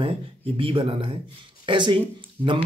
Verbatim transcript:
है, ये बी बनाना है। ऐसे ही नंबर